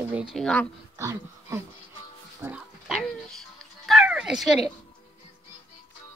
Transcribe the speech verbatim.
bitch. Um, God. Um, let's get it.